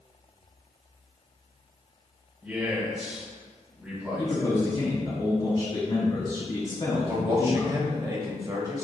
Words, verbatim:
Yes, replied. He proposed again that all Bolshevik members should be expelled. For Bolshevik in the eighteen thirties,